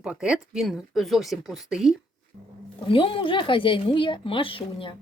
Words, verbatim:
Пакет, він зовсім пустий. В ньому вже хазяйнує Машуня.